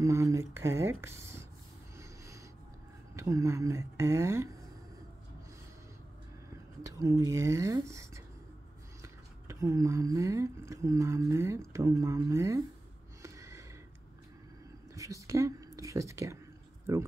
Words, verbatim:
mamy keks, tu mamy E, tu jest, tu mamy, tu mamy, tu mamy. Wszystkie? Wszystkie.